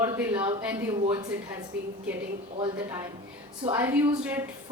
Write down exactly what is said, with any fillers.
for the love and the awards it has been getting all the time. So I've used it